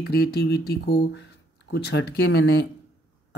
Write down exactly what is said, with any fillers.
creativity को कुछ हटके मैंने